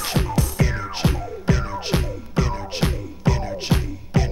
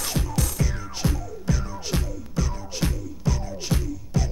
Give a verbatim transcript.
energy, energy, energy, energy, energy.